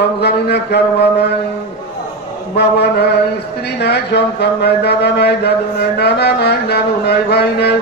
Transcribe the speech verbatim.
জানি না কার মা নাই, বাবা নাই, স্ত্রী নাই, সন্তান নাই, দাদা নাই, দাদু নাই, নানা নাই, নানু নাই, ভাই নাই।